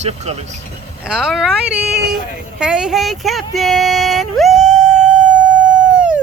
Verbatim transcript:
Ship colors. All righty. Hey, hey, Captain. Woo!